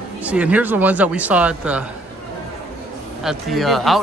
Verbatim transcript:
See, and here's the ones that we saw at the at the uh, out.